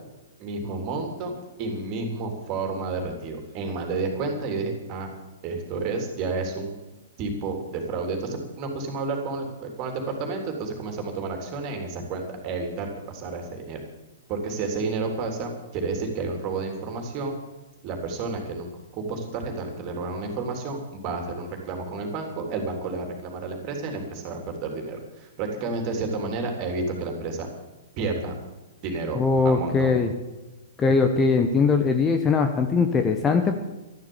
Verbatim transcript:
mismo monto y mismo forma de retiro. En más de diez cuentas yo dije, ah, esto es, ya es un tipo de fraude. Entonces nos pusimos a hablar con el, con el departamento, entonces comenzamos a tomar acciones en esas cuentas, a evitar que pasara ese dinero. Porque si ese dinero pasa, quiere decir que hay un robo de información. La persona que no ocupó su tarjeta, que le robaron una información, va a hacer un reclamo con el banco, el banco le va a reclamar a la empresa y la empresa va a perder dinero. Prácticamente, de cierta manera, evito que la empresa pierda dinero. Ok, ok, ok, entiendo. El día suena bastante interesante